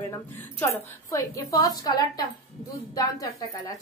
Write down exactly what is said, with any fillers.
চলো, ফার্স্ট কালারটা দুর্দান্ত একটা কালার,